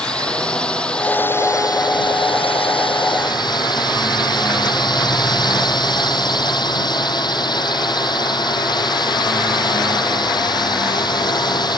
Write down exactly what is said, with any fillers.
(no speech)